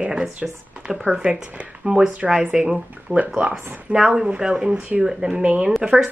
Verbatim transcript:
and it's just the perfect moisturizing lip gloss. Now we will go into the main. The first